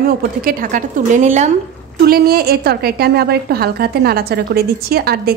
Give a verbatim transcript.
আমি উপর থেকে ঢাকাটা তুলে নিলাম। তুলে নিয়ে এই তরকারিটা আমি আবার একটু হালকা হাতে নাড়াচাড়া করে দিচ্ছি। আর